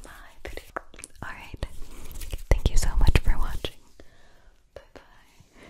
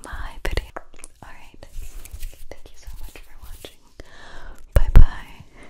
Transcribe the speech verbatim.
my video. Alright, thank you so much for watching. Bye bye.